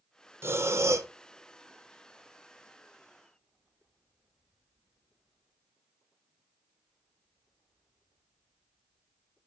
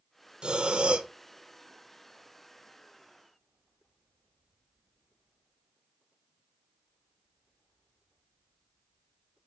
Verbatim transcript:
(no speech)